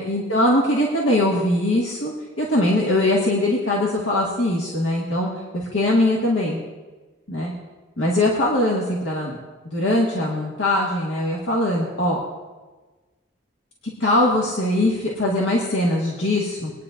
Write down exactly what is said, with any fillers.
Então eu não queria também ouvir isso, eu também eu ia ser indelicada se eu falasse isso, né, então eu fiquei na minha também, né. Mas eu ia falando, assim, pra ela durante a montagem, né, eu ia falando: "Ó, que tal você ir f fazer mais cenas disso